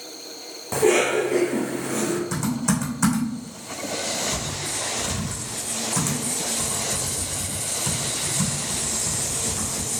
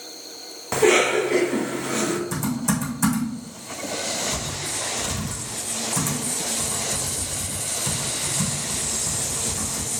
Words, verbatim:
(no speech)